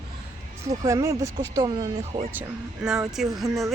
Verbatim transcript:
Слухай, ми безкоштовно не хочемо на оцих гнилих